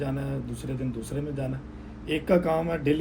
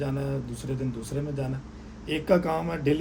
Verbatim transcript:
जाना है, दूसरे दिन दूसरे में जाना है। एक का काम है डेली